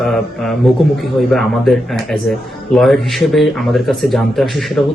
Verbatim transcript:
মুখোমুখি হই বা আমাদের অ্যাজ এ লয়ার হিসেবে আমাদের কাছে জানতে আসে সেটা